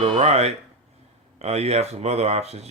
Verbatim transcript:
the right, uh, you have some other options.